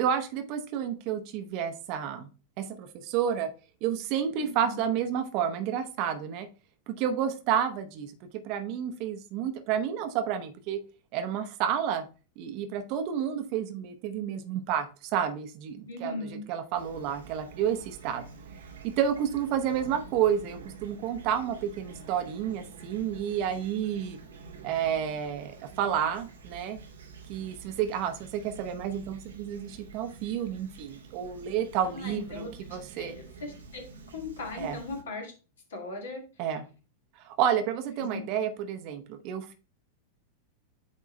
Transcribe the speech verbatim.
Eu acho que depois que eu que eu tive essa essa professora, eu sempre faço da mesma forma, é engraçado, né, porque eu gostava disso, porque pra mim fez muita pra mim não, só pra mim, porque era uma sala e e pra todo mundo fez o me teve o mesmo impacto, sabe, esse de que ela do jeito que Uhum. ela falou lá, que ela criou esse estado. Então eu costumo fazer a mesma coisa, eu costumo contar uma pequena historinha, assim, e aí, eh, falar, né, que se você ah, se você quer saber mais, então você precisa assistir tal filme, enfim, ou ler tal Ah, livro então que você você tem que contar, então, é, uma parte da história. é. Olha, pra você ter uma ideia, por exemplo, eu